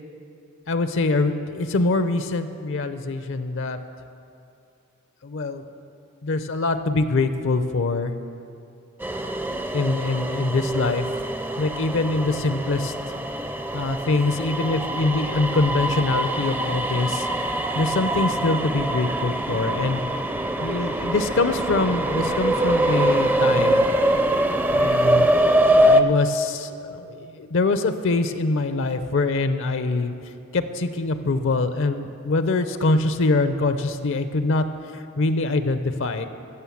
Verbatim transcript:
I would say a, it's a more recent realization that, well, there's a lot to be grateful for in, in, in this life. Like, even in the simplest uh, things, even if in the unconventionality of all this, there's something still to be grateful for. And this comes from this comes from a time uh, I was there was a phase in my life wherein I kept seeking approval, and whether it's consciously or unconsciously, I could not really identify